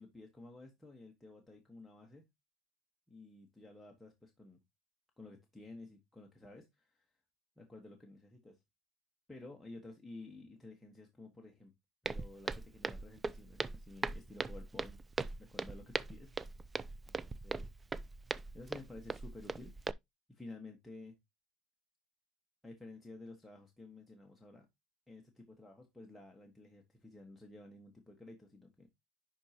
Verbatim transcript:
le pides cómo hago esto y él te bota ahí como una base y tú ya lo adaptas pues con, con lo que tú tienes y con lo que sabes, de acuerdo a lo que necesitas. Pero hay otras y, inteligencias como por ejemplo la que te genera presentaciones así estilo PowerPoint, de acuerdo a lo que tú pides. Eh, Eso sí me parece súper útil. Y finalmente, a diferencia de los trabajos que mencionamos ahora, en este tipo de trabajos, pues la, la inteligencia artificial no se lleva ningún tipo de crédito, sino que